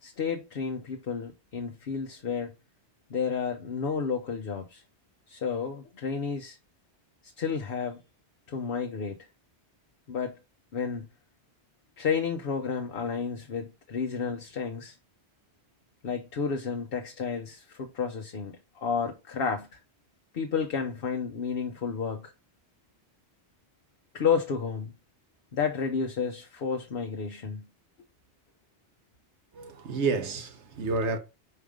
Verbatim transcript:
state train people in fields where there are no local jobs. So trainees still have to migrate. But when training program aligns with regional strengths like tourism, textiles, fruit processing, or craft, people can find meaningful work close to home. That reduces forced migration. Yes, you are